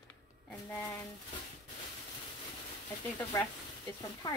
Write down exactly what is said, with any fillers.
And then I think the rest is from Target.